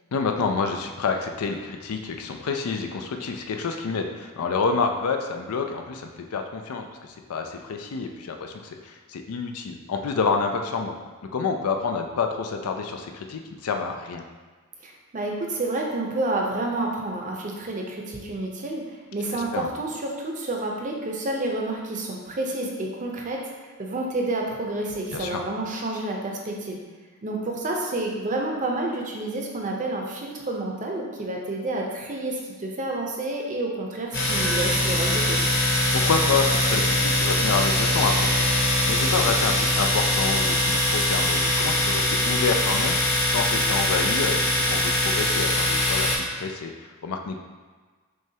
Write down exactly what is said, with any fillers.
Non, maintenant, moi, je suis prêt à accepter les critiques qui sont précises et constructives. C'est quelque chose qui m'aide. Alors, les remarques vagues, ça me bloque et en plus, ça me fait perdre confiance parce que c'est pas assez précis et puis j'ai l'impression que c'est c'est inutile. En plus d'avoir un impact sur moi. Donc, comment on peut apprendre à ne pas trop s'attarder sur ces critiques qui ne servent à rien? Bah écoute, c'est vrai qu'on peut euh, vraiment apprendre à filtrer les critiques inutiles, mais c'est J'espère. important surtout de se rappeler que seules les remarques qui sont précises et concrètes vont t'aider à progresser, que Bien ça va sûr. vraiment changer la perspective. Donc pour ça, c'est vraiment pas mal d'utiliser ce qu'on appelle un filtre mental qui va t'aider à trier ce qui te fait avancer et au contraire ce qui nous laisse de reculer. Pourquoi pas? Ce serait utile. Je vais venir avec le temps après. Mais j'ai peur de rater un truc important ou de finir trop fermé. Comment je peux rester ouvert quand même sans se laisser envahir et puis si on veut progresser, enfin, voilà, filtrer ces remarques négatives.